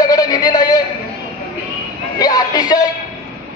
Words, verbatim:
निधी नाहीये, हे अतिशय